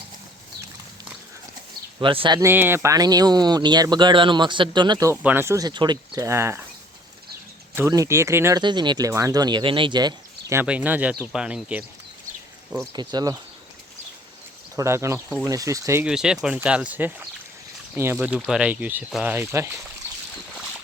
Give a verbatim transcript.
વરસાદને પાણીને એવું નિયાર બગાડવાનો મકસદ તો નહોતો, પણ શું છે થોડીક ધૂળની ટેકરી નડતી હતી ને એટલે વાંધો નહીં, હવે નહીં જાય ત્યાં ભાઈ ન જતું પાણીને કે. ઓકે ચલો, થોડા ઘણું ઓગણીસ વીસ થઈ ગયું છે પણ ચાલશે. અહીંયા બધું ભરાઈ ગયું છે ભાઈ ભાઈ.